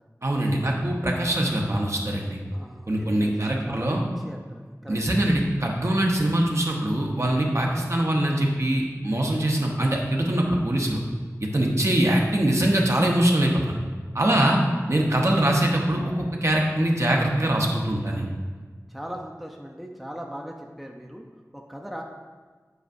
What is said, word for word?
అవునండి. నాకు 'ప్రకాష్ రాజ్' గారు బా నచ్చుతారండి. కొన్ని ఓకే. కొన్ని చాలా క్యారెక్టర్‌లో మంచి యాక్టర్. కరెక్టే. నిజంగానండి. 'ఖడ్గం' లాంటి సినిమా చూసినప్పుడు వాళ్ళని పాకిస్తాన్ వాళ్ళని చెప్పి మోసం చేసిన అంటే తిడుతున్నప్పుడు పోలీసులు ఇతనిచ్చే యాక్టింగ్ నిజంగా చాలా ఎమోషనల్ అయిపోతాను. అలా నేను కథలు రాసేటప్పుడు ఒక్కొక్క క్యారెక్టర్‌ని జాగ్రత్తగా రాసుకుంటూ ఉంటానండి. చాలా సంతోషమండి. చాలా బాగా చెప్పారు మీరు. ఒక కథ రా